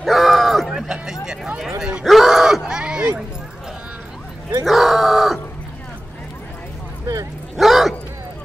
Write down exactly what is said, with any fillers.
Hey. Hey. Come here.